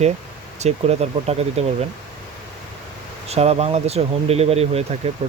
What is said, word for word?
Check করে তারপর টাকা দিতে পারবেন। সারা বাংলাদেশে হোম ডেলিভারি হয়ে থাকে।